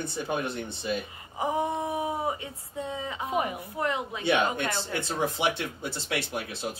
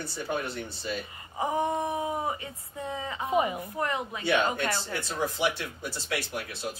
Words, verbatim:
It probably doesn't even say. Oh, it's the um, foil. Foil blanket. Yeah, okay, it's okay, it's okay. a reflective. It's a space blanket, so it's